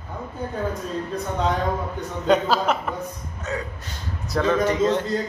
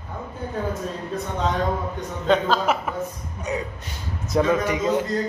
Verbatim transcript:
हाँ क्या कहना चाहिए, इनके साथ आया हूँ, आपके साथ बैठूंगा बस। चलो ठीक है।